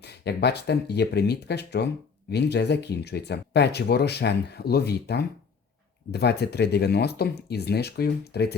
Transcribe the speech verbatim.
Як бачите, є примітка, що він вже закінчується. Печиво Рошен Ловіта двадцять три дев'яносто із знижкою тридцять